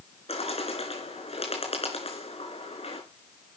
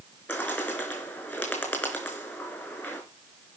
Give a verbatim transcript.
(no speech)